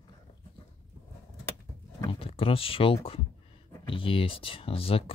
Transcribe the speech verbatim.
Вот как раз щелк есть. Закрыть.